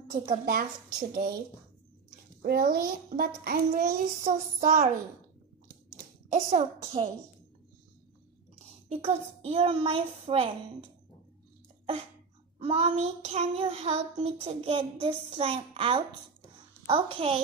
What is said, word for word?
take a bath today. Really? But I'm really so sorry. It's okay. Because you're my friend. Uh, Mommy, can you help me to get this slime out? Okay.